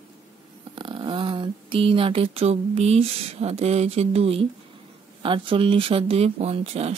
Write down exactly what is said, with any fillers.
তিন আটে চব্বিশ, হাতে রয়েছে দুই, আটচল্লিশ আর দুই পঞ্চাশ।